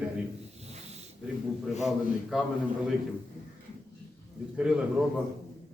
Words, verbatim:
Гріб. Гріб був привалений каменем великим. Відкрили гроба.